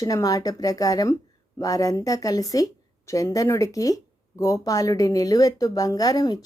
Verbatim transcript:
ఇచ్చిన మాట ప్రకారం వారంతా కలిసి చందనుడికి గోపాలుడి నిలువెత్తు బంగారం ఇచ్చారు.